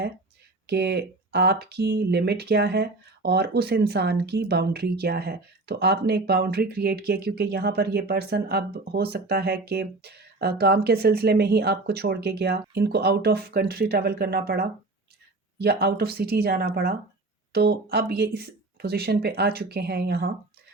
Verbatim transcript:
है कि आपकी लिमिट क्या है और उस इंसान की बाउंड्री क्या है। तो आपने एक बाउंड्री क्रिएट किया, क्योंकि यहाँ पर ये पर्सन अब हो सकता है कि काम के सिलसिले में ही आपको छोड़ के गया, इनको आउट ऑफ कंट्री ट्रैवल करना पड़ा या आउट ऑफ सिटी जाना पड़ा, तो अब ये इस पोजीशन पे आ चुके हैं यहाँ